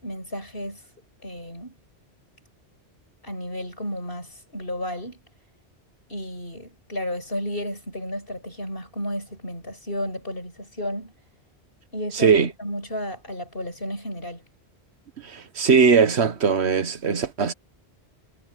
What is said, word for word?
mensajes eh, a nivel como más global. Y claro, esos líderes están teniendo estrategias más como de segmentación, de polarización, y eso Sí, afecta mucho a, a la población en general. sí, exacto, es, es así.